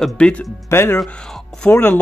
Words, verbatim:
a bit better for the